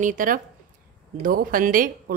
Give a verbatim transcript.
तरफ दो फंदे